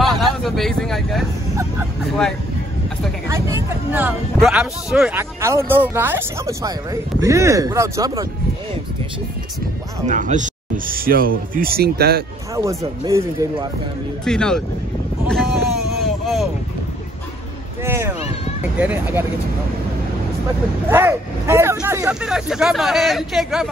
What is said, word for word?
Wow, that was amazing, I guess. It's like, I still can't get I think, it. no. Bro, I'm sure. I, I don't know. Nah, actually, I'm gonna try it, right? Yeah. Without jumping on. Damn, damn shit. Wow. Nah, that shit was, yo, if you seen that. That was amazing, J D Y family. See, no. Oh, oh, oh. Damn. I get it? I gotta get you. Hey! Hey! You can't grab my hand. You can't grab my